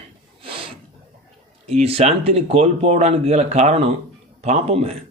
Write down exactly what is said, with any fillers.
ఈ శాంతిని కోల్పోవడానికి గల కారణం పాపమే.